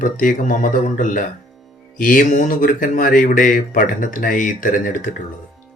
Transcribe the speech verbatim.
പ്രത്യേക മമത കൊണ്ടല്ല ഈ മൂന്ന് ഗുരുക്കന്മാരെ ഇവിടെ പഠനത്തിനായി തിരഞ്ഞെടുത്തിട്ടുള്ളത്.